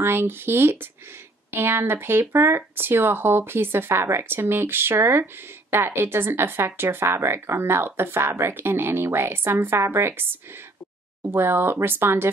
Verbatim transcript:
applying heat and the paper to a whole piece of fabric to make sure that it doesn't affect your fabric or melt the fabric in any way. Some fabrics will respond differently